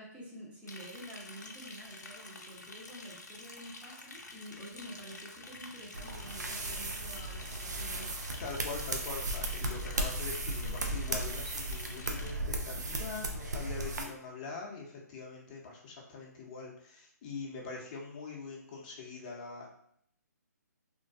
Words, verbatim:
Que sin, sin leer el argumento ni nada, yo lo encontré con la historia de mi casa y oye, me pareció súper interesante. Tal cual, tal cual, o sea, lo que acabas de decir, me parece igual, expectativas, no sabía de qué iban a hablar y efectivamente pasó exactamente igual y me pareció muy bien conseguida la